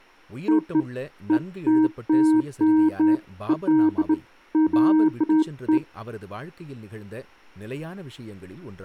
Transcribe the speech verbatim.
உயிரோட்டமுள்ள, நன்கு எழுதப்பட்ட சுயசரிதையான பாபர்நாமாவை பாபர் விட்டுச் சென்றதே அவரது வாழ்க்கையில் நிகழ்ந்த நிலையான விஷயங்களில் ஒன்றாகும்.